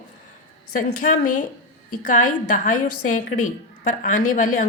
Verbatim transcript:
संख्या में इकाई, दहाई और सैकड़े पर आने वाले